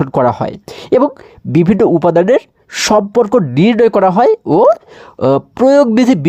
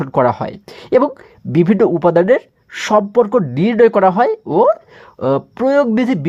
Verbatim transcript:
গঠন করা হয় এবং বিভিন্ন উপাদানের সম্পর্ক নির্ণয় করা হয় ও প্রয়োগবিধি